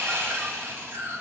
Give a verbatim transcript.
(no speech)